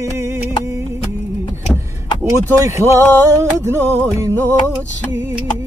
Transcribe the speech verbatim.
u toj hladnoj noći.